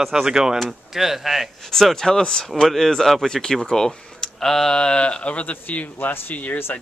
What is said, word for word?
How's it going? Good, hey. So tell us what is up with your cubicle. Uh, over the few last few years, I